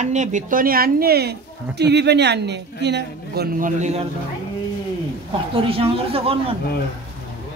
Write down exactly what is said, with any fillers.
अन्य भित्तो नि अन्य टिभी पनि अन्य किन गनगनले गर्दा कस्तो रिसाउँदो रहेछ गनगन